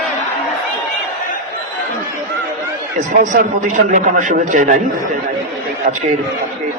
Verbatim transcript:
sponsor প্রতিষ্ঠান লোকানোর শুভেচ্ছা জানাই আজকের